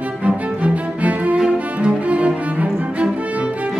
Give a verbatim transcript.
(no speech)